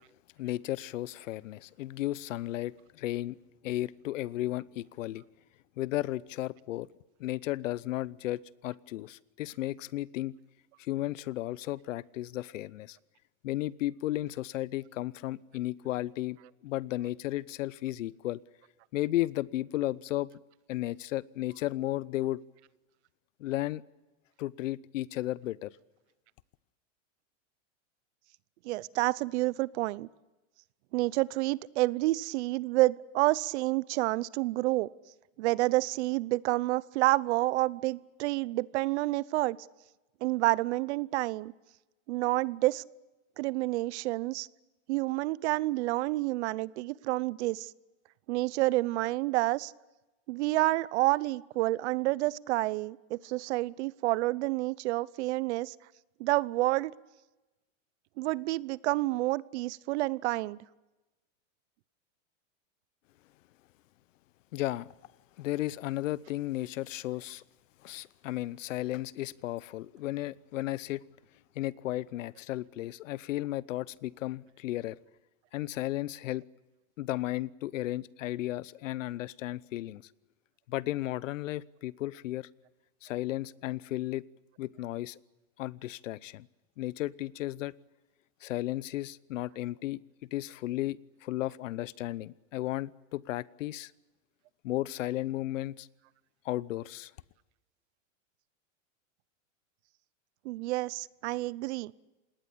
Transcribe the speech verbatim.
Nature shows fairness. It gives sunlight, rain, air to everyone equally, whether rich or poor. Nature does not judge or choose. This makes me think humans should also practice the fairness. Many people in society come from inequality, but the nature itself is equal. Maybe if the people observed a nature nature more, they would learn to treat each other better. Yes, that's a beautiful point. Nature treat every seed with a same chance to grow. Whether the seed become a flower or big tree depend on efforts, environment and time, not discriminations. Human can learn humanity from this. Nature remind us we are all equal under the sky. If society followed the nature fairness, the world would be become more peaceful and kind. Yeah, there is another thing nature shows. s- I mean, silence is powerful. When I, when I sit in a quiet, natural place, I feel my thoughts become clearer, and silence help the mind to arrange ideas and understand feelings. But in modern life, people fear silence and fill it with noise or distraction. Nature teaches that silence is not empty; it is fully full of understanding. I want to practice more silent movements outdoors. Yes, I agree.